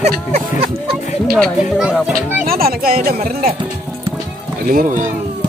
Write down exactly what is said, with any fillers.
Sudah lagi dia apa? Nada nak kaya dah merendah. Ini murah.